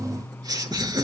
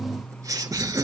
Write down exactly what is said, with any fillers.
(no speech)